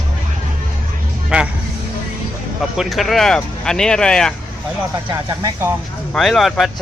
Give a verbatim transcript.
มาขอบคุณครับอันนี้อะไรอ่ะหอยหลอดผัดฉ่าจากแม่กลองหอยหลอดผัด